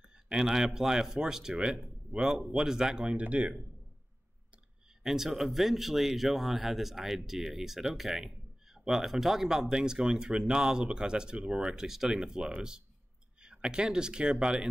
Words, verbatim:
and I apply a force to it, well, what is that going to do? And so eventually Johann had this idea. He said, okay, well, if I'm talking about things going through a nozzle, because that's typically where we're actually studying the flows, I can't just care about it in